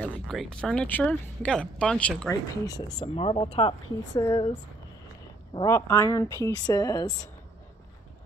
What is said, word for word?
Really great furniture. We got a bunch of great pieces. Some marble top pieces, wrought iron pieces.